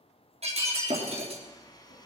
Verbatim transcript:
(no speech)